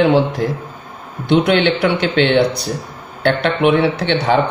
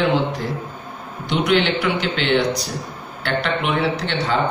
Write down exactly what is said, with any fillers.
এর মধ্যে দুটো ইলেকট্রনকে পেয়ে যাচ্ছে, একটা ক্লোরিনের থেকে ধার